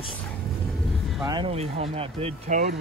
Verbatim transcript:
Finally on that big toad.